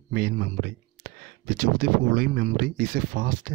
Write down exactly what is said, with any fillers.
main memory. Which of the following memory is a fast